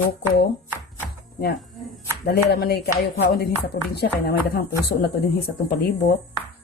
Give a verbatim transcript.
Buko. Nya, dali ra man ni kaayo kaon dinhi sa probinsya kay na may daghang puso na to dinhi sa tong palibot.